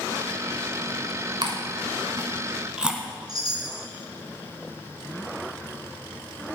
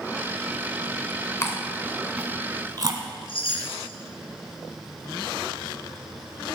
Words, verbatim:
(no speech)